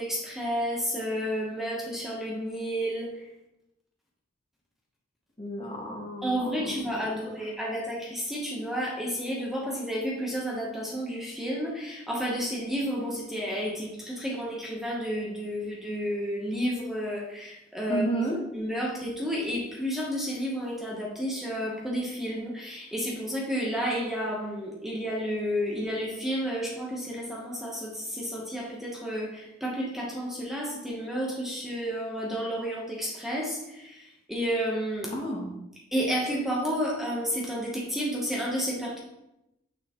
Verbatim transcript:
Express, euh, Meurtre sur le Nil. Non. En vrai, tu vas adorer Agatha Christie. Tu dois essayer de voir parce qu'ils avaient fait plusieurs adaptations du film, enfin de ses livres. Bon, c'était, elle était une très très grande écrivain de, de, de livres, euh, mm-hmm. meurtres et tout. Et plusieurs de ses livres ont été adaptés sur, pour des films. Et c'est pour ça que là, il y a, il y a, le, il y a le film. Je crois que c'est récemment, ça c'est sorti il y a peut-être euh, pas plus de quatre ans de cela. C'était Meurtre sur, dans l'Orient Express. Et, euh, oh. et Hercule Poirot, euh, c'est un détective, donc c'est un de ses per-